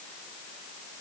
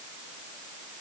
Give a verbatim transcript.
(no speech)